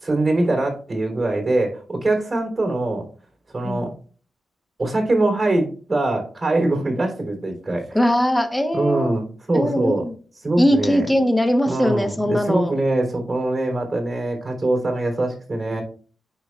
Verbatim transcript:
積んでみたらっていう具合で、お客さんとの、その、お酒も入った会合に出してくれた、一回。わあ、えうー、ん、そううんうん。そう。すごくいい経ね、験になりますよね、うん。で、そんなすごくの。ね、そこのね、またね、課長さんが優しくてね、